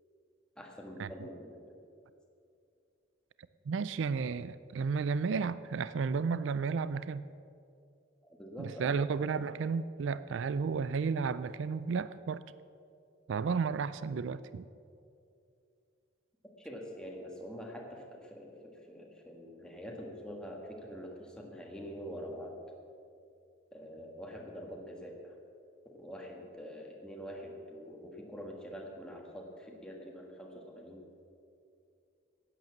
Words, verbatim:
احسن من بالمر. ماشي يعني، لما لما يلعب أحسن من بالمر لما يلعب مكانه. بالظبط بس اه. هل هو بيلعب مكانه؟ لا. هل هو هيلعب مكانه؟ لا برضه. فبالمر أحسن دلوقتي. ماشي بس يعني بس هم حتى في في في في, في النهايات اللي وصلوا لها، فكره انك توصل نهائيين يورو ورا بعض، آه، واحد بضربات جزاء، واحد آه، اتنين واحد، و- وفي كرة متشالة لك من على الخط في الدقيقة تقريبا خمسة وثمانين.